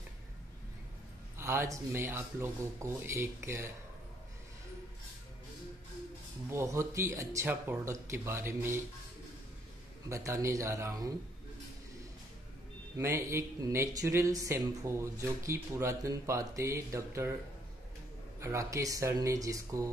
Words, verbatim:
आज मैं आप लोगों को एक बहुत ही अच्छा प्रोडक्ट के बारे में बताने जा रहा हूँ। मैं एक नेचुरल शैम्पू जो कि पुरातन पाते डॉक्टर राकेश सर ने जिसको